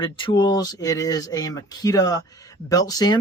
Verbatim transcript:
tools. It is a Makita belt sander.